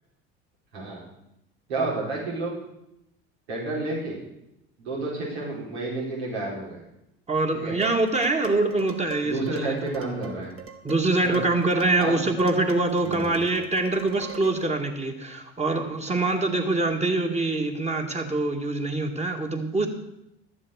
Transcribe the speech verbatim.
हाँ, क्या होता था कि लोग ट्रैक्टर लेके दो दो छः छः महीने के लिए गायब हो गए। और यहाँ होता है, रोड पे होता है ये, दूसरे साइड पे काम कर रहे हैं, दूसरे साइड पे काम कर रहे हैं, उससे प्रॉफिट हुआ तो कमा लिए, टेंडर को बस क्लोज कराने के लिए। और सामान तो देखो जानते ही हो कि इतना अच्छा तो यूज नहीं होता है वो तो उस